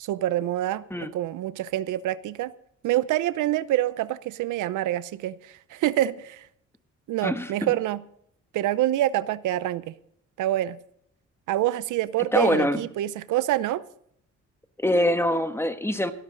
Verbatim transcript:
súper de moda, hay Mm. como mucha gente que practica. Me gustaría aprender, pero capaz que soy media amarga, así que no, mejor no. Pero algún día capaz que arranque. Está bueno. A vos así Está deporte en bueno. equipo y esas cosas, ¿no? Eh, no, eh, hice